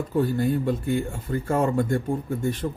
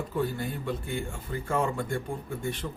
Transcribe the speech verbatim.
को ही नहीं बल्कि अफ्रीका और मध्य पूर्व के देशों